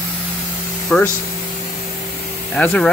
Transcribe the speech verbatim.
First, as a